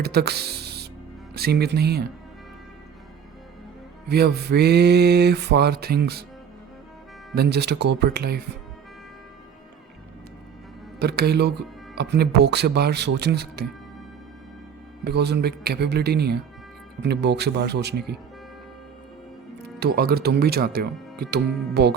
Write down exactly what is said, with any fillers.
तक सीमित नहीं है। We are way far things then just a corporate life. पर कई लोग अपने बॉक्स से बाहर सोच नहीं सकते बिकॉज उनमें कैपेबिलिटी नहीं है अपने बॉक्स से बाहर सोचने की। तो अगर तुम भी चाहते हो कि तुम बॉक्स